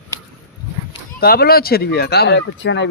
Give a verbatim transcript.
का बोलो अच्छे दिव्या का कुछ नहीं।